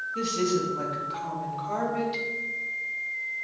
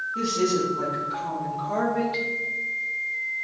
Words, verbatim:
This isn't like a common carpet.